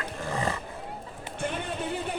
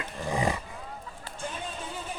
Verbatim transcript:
చాలా దిగుదల